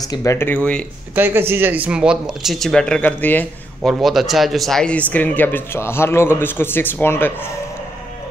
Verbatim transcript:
इसकी बैटरी हुई, कई कई चीज़ें इसमें बहुत अच्छी अच्छी बैटरी करती है और बहुत अच्छा है। जो साइज़ स्क्रीन की, अब हर लोग अब इसको सिक्स पॉइंट